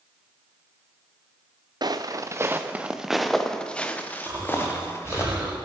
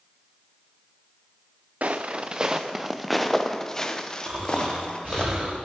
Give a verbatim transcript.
(no speech)